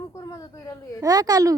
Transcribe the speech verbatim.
হ্যাঁ কালু